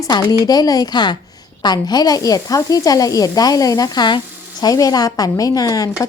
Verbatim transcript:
สาลีได้เลยค่ะปั่นให้ละเอียดเท่าที่จะละเอียดได้เลยนะคะใช้เวลาปั่นไม่นานก็